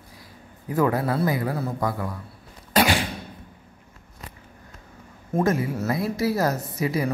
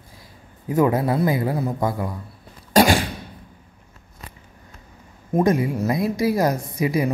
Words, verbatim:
இதோட நன்மைகளை நம்ம பார்க்கலாம். உடலில் நைட்ரிக் ஆசிட்